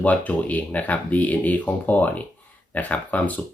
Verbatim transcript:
บอสโจเองนะครับ ดี เอ็น เอ ของพ่อนี่นะครับความสุข